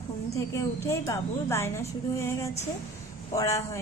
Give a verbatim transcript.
ঘুম থেকে উঠেই বাবুর বায়না শুরু হয়ে গেছে, পড়া হয়।